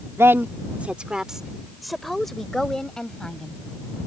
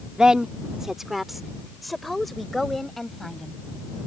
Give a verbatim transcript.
Then, said Scraps, suppose we go in and find him.